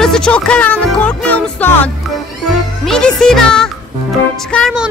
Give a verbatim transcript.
Burası çok karanlık, korkmuyor musun? Melisina, çıkarma onu.